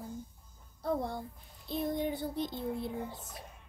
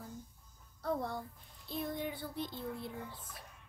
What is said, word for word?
Um, oh well, e-leaders will be e-leaders.